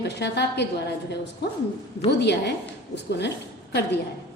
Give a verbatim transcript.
पश्चाताप के द्वारा जो है उसको धो दिया है, उसको नष्ट कर दिया है।